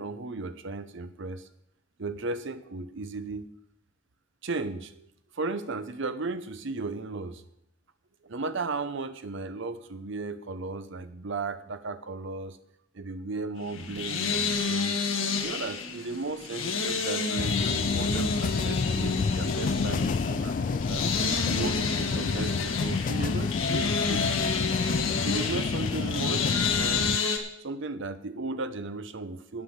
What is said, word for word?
on who you're trying to impress, your dressing could easily change. For instance, if you're going to see your in-laws, no matter how much you might love to wear colors like black, darker colors, maybe wear more bling in your clothing, you know that it's a more sensitive gathering and you want them to dress the way their hairstyle is and all that. Most things of festivals, if you're going to do it, you will wear something more different, something that the older generation will feel